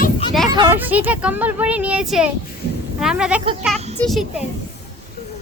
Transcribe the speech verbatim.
দেখো শীতে কম্বল পরে নিয়েছে আর আমরা দেখো কাচ্চি শীতে।